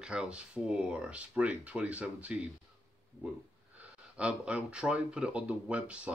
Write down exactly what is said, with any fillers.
counts for spring twenty seventeen. Woo. Um, I will try and put it on the website